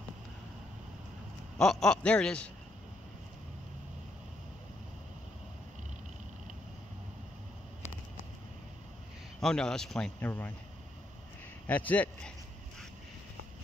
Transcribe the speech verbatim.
Oh, oh, there it is. Oh no, that's plain. Never mind. That's it.